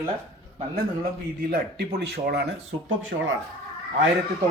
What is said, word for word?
നല്ല നീളം വീതിയുള്ള അടിപൊളി ഷോളാണ്. സൂപ്പർ ഷോളാണ്. ആയിരത്തി